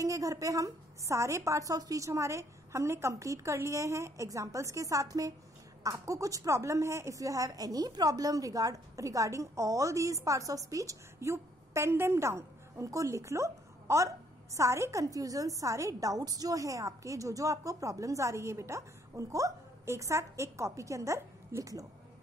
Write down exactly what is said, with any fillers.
घर पे हम सारे पार्ट्स ऑफ स्पीच हमारे हमने कंप्लीट कर लिए हैं एग्जाम्पल्स के साथ में। आपको कुछ प्रॉब्लम है, if you have any problem regard regarding all these parts of speech, you pen them down, उनको लिख लो और सारे कंफ्यूजन, सारे डाउट्स जो हैं आपके, जो जो आपको प्रॉब्लम्स आ रही है बेटा, उनको एक साथ एक कॉपी के अंदर लिख लो।